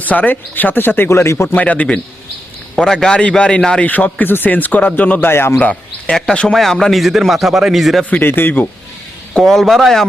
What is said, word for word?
সারে সাথে সাথে এগুলা রিপোর্ট মাইরা দিবেন। ওরা গাড়ি বাড়ি নারী সব কিছু চেঞ্জ করার জন্য দায় আমরা। একটা সময় আমরা নিজেদের মাথা বাড়ায় নিজেরা ফিটাইতে হইব। কল বাড়ায়